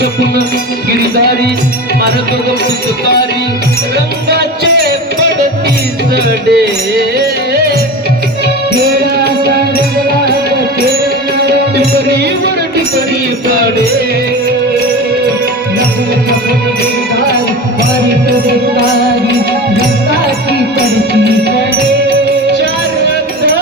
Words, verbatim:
गिरधारी मार्ग सुकारी रंगाचे पडती सडे टिपरीवर टिपरी पाडे गिरधारी